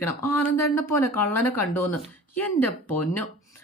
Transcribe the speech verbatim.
ആനന്ദേട്ടനെ പോലെ കള്ളനെ കണ്ടുവന്ന് എൻ്റെ പൊന്നു.